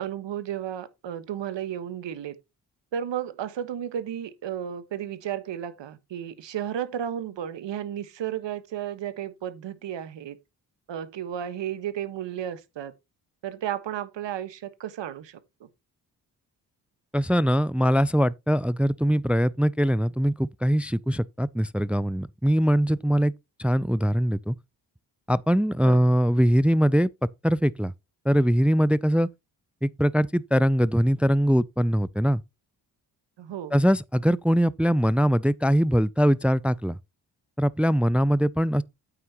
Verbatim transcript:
अनुभव जेव्हा अ, तुम्हाला येऊन गेलेत, तर मग असं तुम्ही कधी अ, कधी विचार केला का, की शहरात राहून पण ह्या निसर्गाच्या ज्या काही पद्धती आहेत अ, किंवा हे जे काही मूल्य असतात, तर ते आपण आपल्या आयुष्यात कसं आणू शकतो? कसं ना, मला असं वाटतं, अगर तुम्ही प्रयत्न केले ना, तुम्ही खूप काही शिकू शकतात निसर्गामधनं. मी म्हणजे तुम्हाला एक छान उदाहरण देतो. आपण अ, हां. विहिरीमध्ये पत्थर फेकला, तर विहिरीमध्ये कसं एक प्रकारची तरंग, ध्वनी तरंग उत्पन्न होते ना. हो. तसंच अगर कोणी आपल्या मनामध्ये काही भलता विचार टाकला, तर आपल्या मनामध्ये पण अस